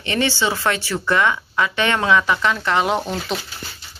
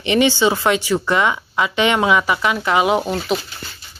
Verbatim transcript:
Ini survei juga ada yang mengatakan kalau untuk